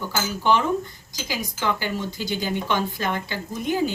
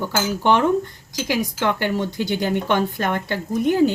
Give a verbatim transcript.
কারণ গরম চিকেন স্টকের মধ্যে যদি আমি কর্নফ্লাওয়ারটা গুলিয়ে নিই